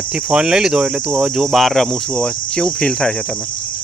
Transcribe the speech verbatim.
થી ફોન લઈ લીધો એટલે તું હવે જો બહાર રમું છું હવે કેવું ફીલ થાય છે તને?